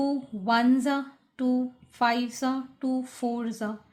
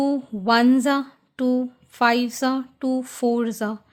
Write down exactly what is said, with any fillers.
two ones are two, fives are two, fours are